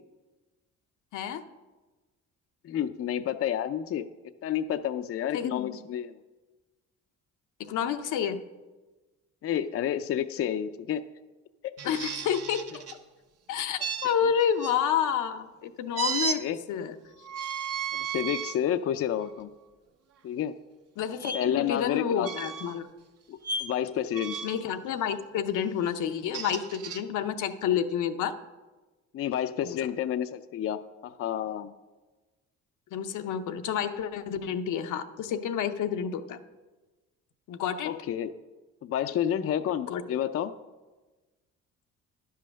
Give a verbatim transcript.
है। हम्म, नहीं पता यार मुझे, इतना नहीं पता मुझे यार लेकिन इकोनॉमिक्स में। इकोनॉमिक्स सही है। ए, अरे सिविक्स से है ये, ठीक है। अरे वाह, अरे इकोनॉमिक्स। सिविक्स से खुश रहो तुम, ठीक है। वैसे सेकंड पहला क्राइटेरिया तो नागरिक वो होता है तुम्हारा। Vice president. मेरे ख्याल में वाइस प्रेसिडेंट होना चाहिए, वाइस प्रेसिडेंट, पर मैं चेक कर लेती हूँ एक बार। नहीं, वाइस रुक प्रेसिडेंट है, जाओ। मैंने सर्च किया। हाँ। जब मुझसे मैं बोलूँ, अच्छा वाइस प्रेसिडेंट ही है, हाँ तो सेकंड वाइस प्रेसिडेंट होता है। Got it. ओके, तो वाइस प्रेसिडेंट है कौन, गॉट ये इट। बताओ।